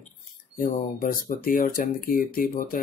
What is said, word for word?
एवं बृहस्पति और चंद्र की युति बहुत